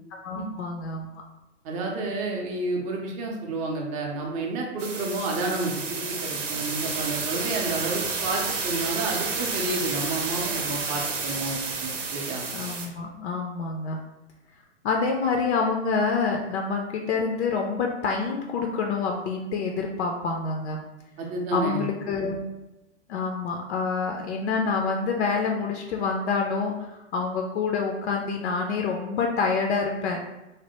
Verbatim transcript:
ஆமாங்க, ஆமா. அதாவது இ ஒரு விஷயம் சொல்லுவாங்கல்ல, நம்ம என்ன குடுக்குறோமோ, அதான் நமக்கு திருப்பி கிடைக்கும். நம்ம அந்த குழந்தைய அந்த அளவுக்கு பார்த்துக்கிறதுனால, அதுக்கும் தெரியுது நம்ம அம்மாவ நம்ம பார்த்துக்கணும் அப்படின்னு. இல்லையா? ஆமா, ஆமாங்க. அதே மாரி அவங்க நம்மகிட்ட இருந்து ரொம்ப டைம் குடுக்கணும் அப்டின்ட்டு எதிர்பார்ப்பாங்கங்க. அதுதானே. அவங்களுக்கு ஆமா. அ ஏன்னா நான் வந்து வேல முடிச்சுட்டு வந்தாலும், அவங்க கூட உட்காந்து நானே ரொம்ப டயர்டா இருப்பேன்.